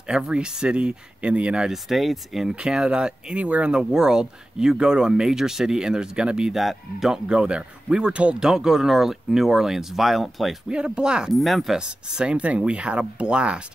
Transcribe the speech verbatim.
Every city in the United States, in Canada, anywhere in the world, you go to a major city and there's going to be that don't go there. We were told don't go to New Orleans, violent place. We had a blast. Memphis, same thing. We had a blast.